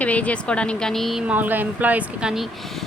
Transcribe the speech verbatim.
వే చేసుకోవడానికి కానీ మామూలుగా ఎంప్లాయీస్కి కానీ